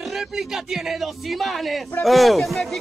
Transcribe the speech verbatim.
réplica tiene dos imanes. Oh.